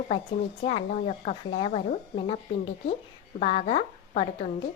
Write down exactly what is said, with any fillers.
పచ్చిమిర్చి అల్లం యొక్క ఫ్లేవరు మినప్పిండికి బాగా పడుతుంది.